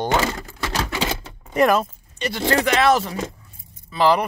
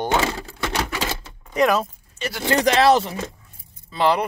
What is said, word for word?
You know, it's a two thousand model.